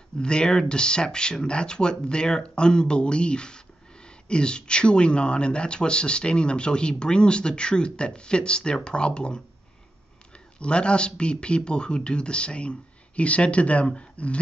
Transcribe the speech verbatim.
their deception. That's what their unbelief is chewing on, and that's what's sustaining them. So he brings the truth that fits their problem. Let us be people who do the same. He said to them,